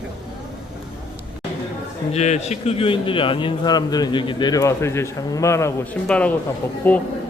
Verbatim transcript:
이제 시크 교인들이 아닌 사람들은 여기 내려와서 이제 장만하고 신발하고 다 벗고